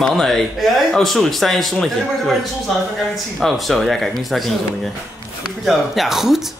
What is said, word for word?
Man, hé. Hey. Hey, oh, sorry, ik sta in het zonnetje. Ja, maar waar je in de zon staat, dan kan ik het zien. Oh, zo. Ja, kijk, nu sta ik in het zonnetje. Hoe is het met jou? Ja, goed.